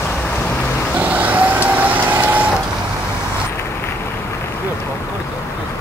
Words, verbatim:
(no speech)